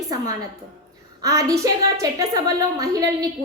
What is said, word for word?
సమానత్వం. ఆ దిశగా చట్టసభలో మహిళల్ని